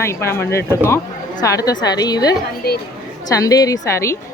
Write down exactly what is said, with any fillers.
இப்போ நம்ம நின்றுட்டுருக்கோம். ஸோ அடுத்த சாரீ இது சந்தேரி சாரீ.